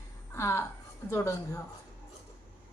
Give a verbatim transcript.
जोडून घेऊ.